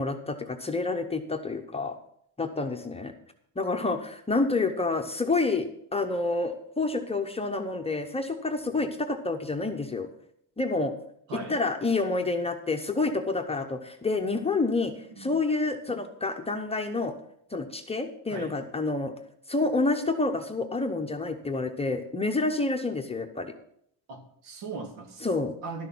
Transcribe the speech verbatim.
もらったというか、連れられていったというか、だったんですね。だから、なんというか、すごい、あの、高所恐怖症なもんで、最初からすごい行きたかったわけじゃないんですよ。でも、行ったらいい思い出になって、すごいとこだからと。で、日本にそういう、そのが断崖の、その地形っていうのが、はい、あの、そう同じところがそうあるもんじゃないって言われて、珍しいらしいんですよ、やっぱり。あ、そうなんですか。そう。あ、ね